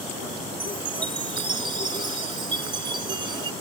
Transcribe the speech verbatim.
(no speech)